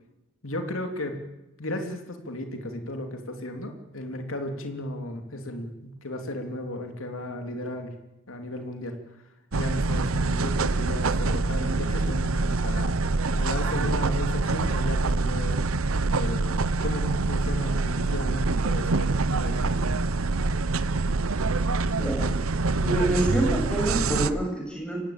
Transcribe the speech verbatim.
Yo creo que gracias a estas políticas y todo lo que está haciendo, el mercado chino es el que va a ser el nuevo, el que va a liderar a nivel mundial. Ya en Estados Unidos ya tiene eso claramente establecido. Ya la segunda administración ya cambió eh, cómo funciona la administración de los países en el país. Claro, y en tiempos actuales, el problema es que China